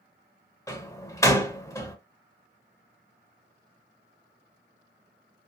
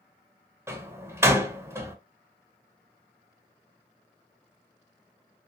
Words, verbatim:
(no speech)